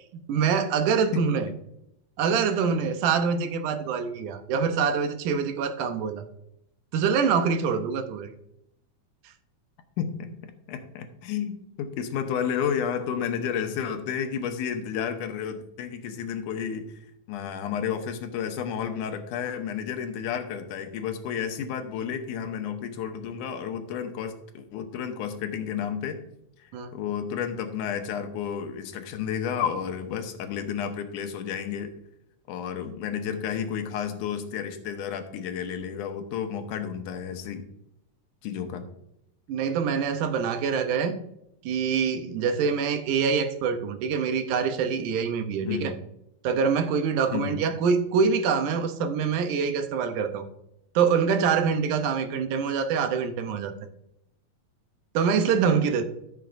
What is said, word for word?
मैं अगर तुमने अगर तुमने सात बजे के बाद कॉल किया या फिर सात बजे छह बजे के बाद काम बोला तो चले नौकरी छोड़ दूंगा तुम्हारी। तो किस्मत वाले हो, यहाँ तो मैनेजर ऐसे होते हैं कि बस ये इंतजार कर रहे होते हैं कि किसी दिन कोई आ, हमारे ऑफिस में तो ऐसा माहौल बना रखा है, मैनेजर इंतजार करता है कि बस कोई ऐसी बात बोले कि हाँ मैं नौकरी छोड़ दूंगा, और वो तुरंत कॉस्ट वो तुरंत कॉस्ट कटिंग के नाम पे हाँ। वो तुरंत अपना एचआर को इंस्ट्रक्शन देगा और बस अगले दिन आप रिप्लेस हो जाएंगे। और मैनेजर का ही कोई खास दोस्त या रिश्तेदार आपकी जगह ले लेगा, वो तो मौका ढूंढता है ऐसी चीजों का। नहीं तो मैंने ऐसा बना के रखा है कि जैसे मैं एआई एक्सपर्ट हूँ, ठीक है, मेरी कार्यशैली एआई में भी है, ठीक है, हम्म तो अगर मैं कोई भी डॉक्यूमेंट या हम्म कोई कोई भी काम है उस सब में मैं एआई का इस्तेमाल करता हूँ, तो उनका चार घंटे का काम एक घंटे में हो जाता है, आधे घंटे में हो जाता है। तो मैं इसलिए धमकी देता